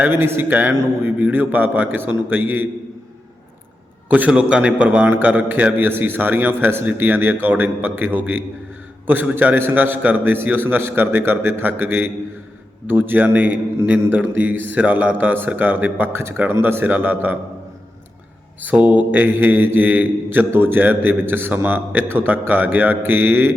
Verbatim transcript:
ਇਹ ਵੀ ਨਹੀਂ ਸੀ ਕਹਿਣ ਨੂੰ ਵੀ ਵੀਡੀਓ ਪਾ ਪਾ ਕੇ ਤੁਹਾਨੂੰ ਕਹੀਏ। ਕੁਛ ਲੋਕਾਂ ਨੇ ਪ੍ਰਵਾਨ ਕਰ ਰੱਖਿਆ ਵੀ ਅਸੀਂ ਸਾਰੀਆਂ ਫੈਸਿਲਿਟੀਆਂ ਦੇ ਅਕੋਰਡਿੰਗ ਪੱਕੇ ਹੋ ਗਏ। ਕੁਛ ਵਿਚਾਰੇ ਸੰਘਰਸ਼ ਕਰਦੇ ਸੀ, ਉਹ ਸੰਘਰਸ਼ ਕਰਦੇ ਕਰਦੇ ਥੱਕ ਗਏ। ਦੂਜਿਆਂ ਨੇ ਨਿੰਦਣ ਦੀ ਸਿਰਾ ਲਾਤਾ, ਸਰਕਾਰ ਦੇ ਪੱਖ 'ਚ ਕੱਢਣ ਦਾ ਸਿਰਾ ਲਾਤਾ। ਸੋ ਇਹ ਜੇ ਜੱਦੋ ਜਹਿਦ ਦੇ ਵਿੱਚ ਸਮਾਂ ਇੱਥੋਂ ਤੱਕ ਆ ਗਿਆ ਕਿ